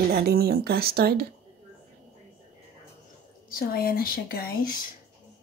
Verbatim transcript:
Ilalim yung custard. So, ayan na siya guys.